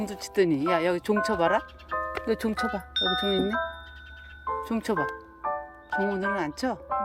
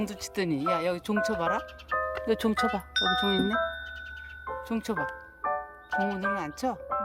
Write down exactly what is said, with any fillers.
종도 치더니 야 여기 종 쳐봐라. 이거 종 쳐봐. 여기 종 있네. 종 쳐봐. 종 오늘은 안 쳐?